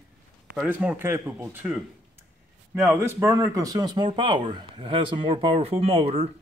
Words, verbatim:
but it's more capable too. Now this burner consumes more power. It has a more powerful motor,